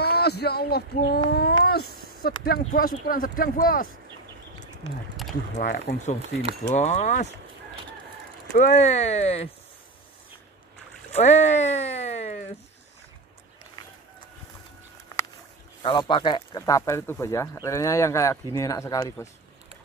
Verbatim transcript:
Bos, ya Allah bos, sedang bos, ukuran sedang bos. Aduh, layak konsumsi nih bos. Wes, wes. Kalau pakai ketapel itu bos ya, relnya yang kayak gini enak sekali bos.